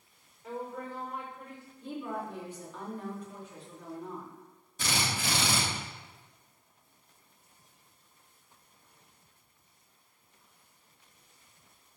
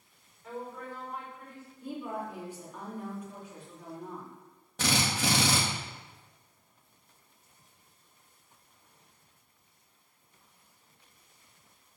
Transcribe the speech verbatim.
I will bring all my pretties. He brought news that unknown tortures were going on.